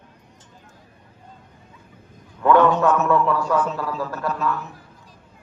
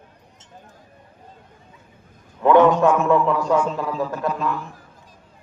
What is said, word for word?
మూడవ స్థానంలో కొనసాగుతున్న జత కన్నా